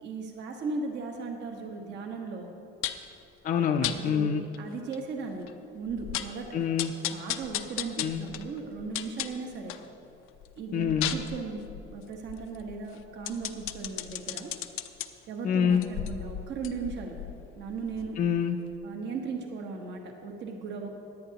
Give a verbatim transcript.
ఈ శ్వాస మీద ధ్యాస అంటారు చూడు ధ్యానంలో. అవునవును. హ్మ్. అది చేసేదాన్ని ముందు మొదట. హ్మ్. బాగా ఒత్తిడిని చేసినప్పుడు రెండు నిమిషాలైనా సరే ఈ హ్మ్. కూర్చొని ప్రశాంతంగా లేదా కామ్‌గా కూర్చొని ఒక దగ్గర ఎవరితో హ్మ్. మాట్లాడకుండా ఒక్క రెండు నిమిషాలు నన్ను నేను హ్మ్. ఆహ్, నియంత్రించుకోవడం అన్నమాట. ఒత్తిడికి గురవ్వ